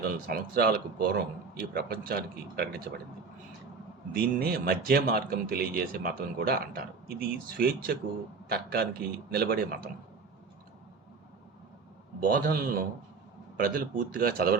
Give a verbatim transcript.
వందల సంవత్సరాలకు పూర్వం ఈ ప్రపంచానికి ప్రకటించబడింది. దీన్నే మధ్య మార్గం తెలియజేసే మతం కూడా అంటారు. ఇది స్వేచ్ఛకు, తర్కానికి నిలబడే మతం. బోధనలను ప్రజలు పూర్తిగా చదవడం